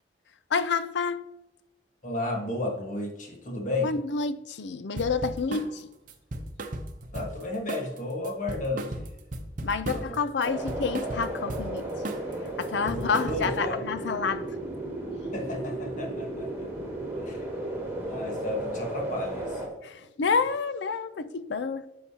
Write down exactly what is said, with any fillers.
Oi, Rafa, Olá, boa noite, tudo boa bem? noite. Melhorou da rinite? Tá, tomei remédio, tô aguardando aqui. Mas ainda tá com a voz de quem está com rinite. Aquela voz já da anasalada. Ah, espero que não te atrapalhe isso. Não, não, tô de boa.